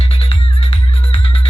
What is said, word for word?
(no speech)